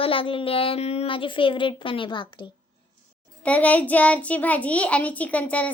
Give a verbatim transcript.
लागलेली आहे आणि माझी फेवरेट पण आहे भाकरी. तर गाईस ज्वारीची भाजी आणि चिकनचा